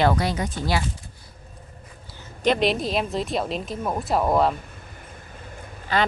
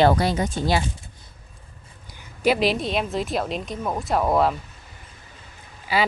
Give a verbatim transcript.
Chào các anh các chị nha. Tiếp đến thì em giới thiệu đến cái mẫu chậu